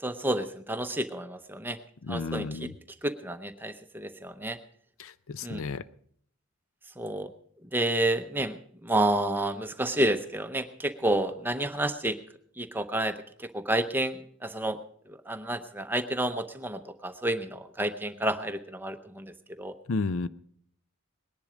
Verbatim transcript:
と、そうですね、楽しいと思いますよね。う楽しそうにきん。聞くっていうのはね、大切ですよね。でうん。すね。そう。で、ね、まあ、難しいですけどね、結構何話していくいいか分からない時、結構外見あ、その、あの、なんですか、相手の持ち物とか、そういう意味の外見から入るっていうのもあると思うんですけど。うん。